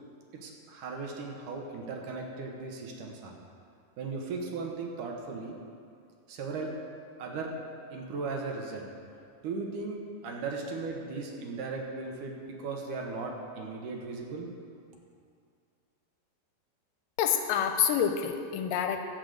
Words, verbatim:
It's harvesting how interconnected these systems are. When you fix one thing thoughtfully, several other improve as a result. Do you think underestimate these indirect benefit because they are not immediate visible? Yes, absolutely. Indirect